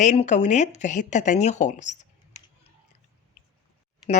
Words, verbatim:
باقي المكونات في حتة تانية خالص.